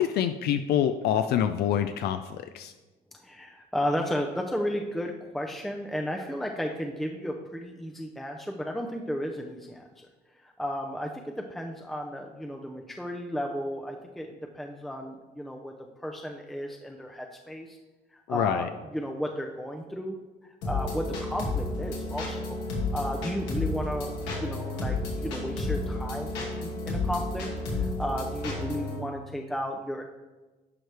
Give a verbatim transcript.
do you think people often avoid conflicts? Uh, that's a that's a really good question, and I feel like I can give you a pretty easy answer, but I don't think there is an easy answer. Um, I think it depends on uh, you know the maturity level. I think it depends on you know what the person is in their headspace, uh, Right. you know what they're going through, uh, what the conflict is. Also, uh, do you really want to you know like you know waste your time in a conflict? Uh, do you really want to take out your